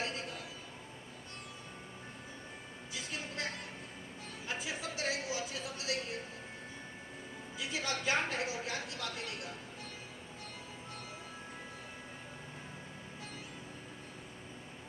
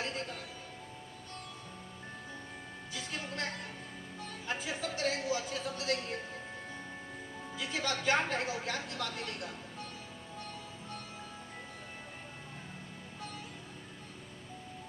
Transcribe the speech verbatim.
देगा, जिसके मुख में अच्छे शब्द रहेंगे वो अच्छे शब्द देंगे, जिसके पास ज्ञान रहेगा वो ज्ञान की बातें देगा।